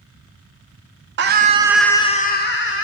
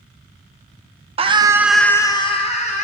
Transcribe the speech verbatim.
(no speech)